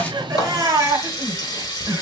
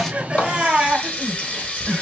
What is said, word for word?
(no speech)